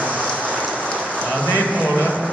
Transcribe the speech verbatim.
அதே போல